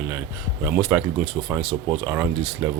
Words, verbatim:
line. We are most likely going to find support around this level